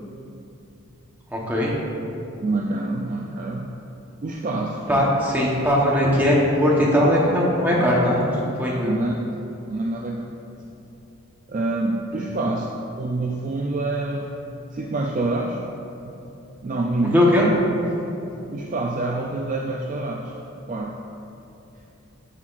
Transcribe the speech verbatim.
Ok. Uma cama, ok. O espaço, Pá, sim, para a zona que é, Porto e tal, é, não, não é caro, não, suponho. não é, não é nada caro. Ah, o espaço, no fundo, é cinco metros quadrados? Não, O quê, minto. o quê? O espaço é à volta de dez metros quadrados. O quarto.